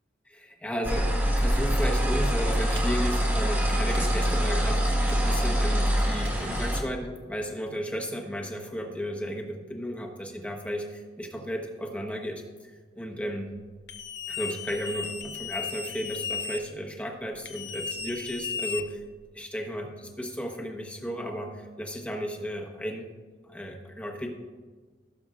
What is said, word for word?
Ja, also, versucht vielleicht ruhig, ne, oder natürlich, also, keine Geschlechter so 'n bisschen in die in Kontakt zu halten, weil es immer noch deine Schwester, du meintest ja, früher habt ihr 'ne sehr enge Be Bindung gehabt, dass ihr da vielleicht nicht komplett auseinandergeht. Und, ähm, sonst kann ich einfach nur vom Herzen empfehlen, dass du da vielleicht, äh, stark bleibst und, äh, zu dir stehst. Also, ich denke mal, das bist du auch von dem, wie ich's höre, aber lass dich da nicht, äh, ein äh, ja, kriegen.